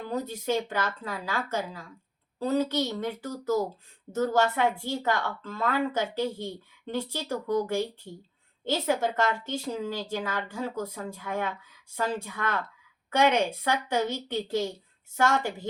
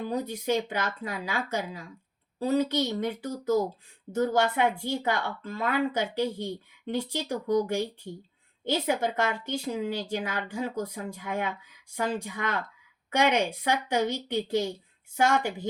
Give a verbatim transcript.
मुझसे प्रार्थना ना करना। उनकी मृत्यु तो दुर्वासा जी का अपमान करते ही निश्चित हो गई थी। इस प्रकार कृष्ण ने जनार्दन को समझाया समझा कर सत्यविक के साथ